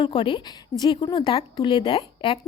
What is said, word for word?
করে যে কোনো দাগ তুলে দেয়। এক